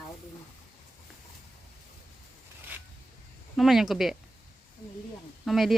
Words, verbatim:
น้องไม่ยังกระเบะน้องไม่เลี้ยงน้องไม่เลี้ยง